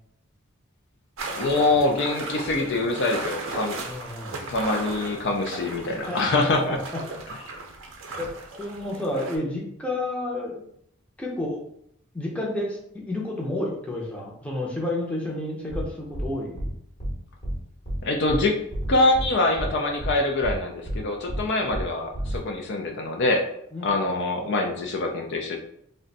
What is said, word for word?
もう元気すぎてうるさいですよ。たまに噛むしみたいな。そのさ、え実家結構実家でいることも多い、京平さん。その柴犬と一緒に生活すること多い？えっと、実家には今たまに帰るぐらいなんですけど、ちょっと前まではそこに住んでたので、うん、あの、毎日柴犬と一緒